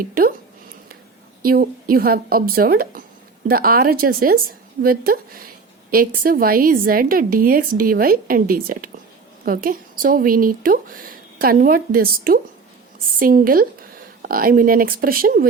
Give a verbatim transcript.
to you you have observed the R H S is with x, y, z, dx, dy and dz. Okay, so we need to convert this to single, I mean an expression with